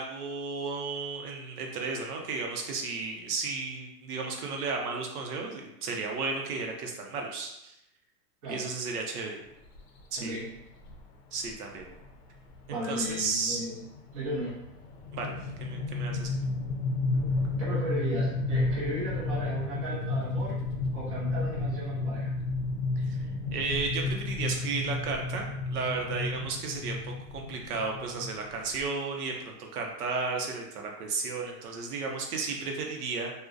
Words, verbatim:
algo en- entre eso, ¿no? Que digamos que si, si digamos que uno le da malos consejos, sería bueno que dijera que están malos. Y eso Claro, sí sería chévere. Sí, ok. sí, también. Vale, me, Entonces, me, me toca. vale, ¿qué me, qué me vas a decir? ¿Qué preferirías? ¿Escribir a tu pareja una carta de amor o cantar una canción a tu pareja? Eh, yo preferiría escribir la carta. La verdad, digamos que sería un poco complicado pues hacer la canción y de pronto cantarse y toda la cuestión. Entonces, digamos que sí preferiría